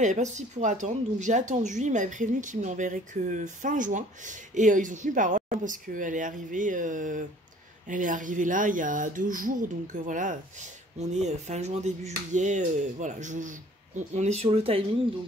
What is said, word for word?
Il n'y avait pas de souci pour attendre, donc j'ai attendu. Il m'avait prévenu qu'il ne m'enverrait que fin juin. Et euh, ils ont tenu parole hein, parce qu'elle est arrivée euh, elle est arrivée là il y a deux jours. Donc euh, voilà, on est fin juin, début juillet. Euh, voilà, je, je, on, on est sur le timing. Donc